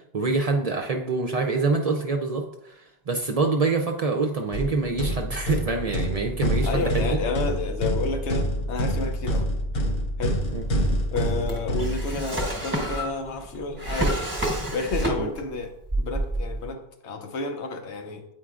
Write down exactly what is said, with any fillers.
وبيجي حد احبه ومش عارف ايه زي ما انت قلت كده بالظبط. بس برضه باجي افكر اقول طب ما يمكن ما يجيش حد فاهم يعني، ما يمكن ما يجيش حد ايوه يعني احبه. انا زي ما بقول لك كده، انا عارف ناس كتير قوي. حلو. مم. آه واللي تقول انا بحبك انا ما اعرفش ايه ولا حاجه. لو قلت ان بنات يعني بنات عاطفيا أك- يعني